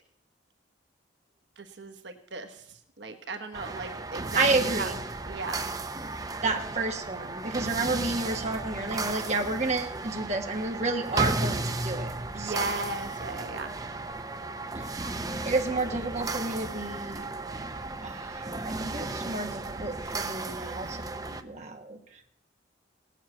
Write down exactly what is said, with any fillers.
this is like this. Like, I don't know, like... It's I agree. Yeah. That first one. Because I remember me and you were talking earlier, we're like, yeah, we're going to do this, and we really are going to do it. So. Yes, yeah, yeah. It is more difficult for me to be... I think it's more difficult for me now to be loud.